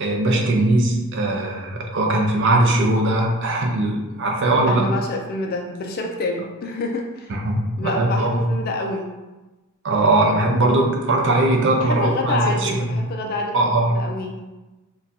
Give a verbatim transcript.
آآ الباشا تلميذ آآ هو كان في معهد الشروق ده ال عارفاه والّا أنا لأ؟ باعشق الفيلم ده، برشام كتابة. اهم، لأ باحب باحب آه. الفيلم ده أوي. آه، آه، أنا باحب برضه اتفرّجت عليه تلات وباحب مرّات غادة ما زهقتش عادل، منه. باحب غادة عادل في آه، الفيلم آه. ده أوي.